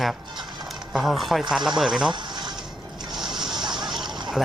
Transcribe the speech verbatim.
ครับก็ค่อยๆซัดระเบิดไปเนาะ